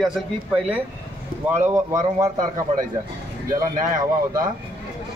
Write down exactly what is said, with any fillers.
असं की पहिले वारंवार तारखा पडायच्या, ज्याला न्याय हवा होता